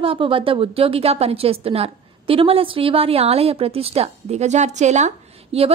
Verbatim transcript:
బాబు వద్ద ఉద్యోగిగా పనిచేస్తున్నారు. తిరుమల శ్రీవారి ఆలయ ప్రతిష్ఠ దిగజార్చేలా